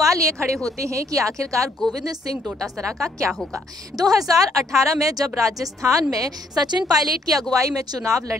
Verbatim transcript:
सवाल ये खड़े होते हैं कि आखिरकार गोविंद सिंह डोटासरा का क्या होगा। दो हज़ार अठारह में जब राजस्थान में सचिन पायलट की अगुवाई में चुनाव लड़े